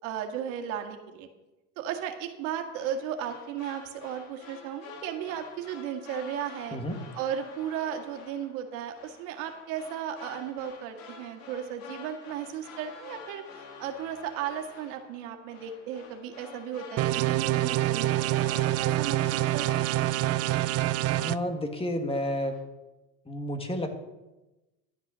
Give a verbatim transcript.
अ, जो है लाने के लिए। तो अच्छा एक बात अ, जो आखिरी में आपसे और पूछना चाहूँगी कि अभी आपकी जो दिनचर्या है हुँ, हुँ। और पूरा जो दिन होता है उसमें आप कैसा अ, अनुभव करते हैं? थोड़ा-सा जीवंत महसूस करते हैं या फिर अ, थोड़ा-सा आलसपन अपने आप में देखते हैं? कभी ऐसा भी होता है कि नींद नहीं आती है, तो ऐसा महसूस करते हैं? हाँ, देखिए मैं मुझे लग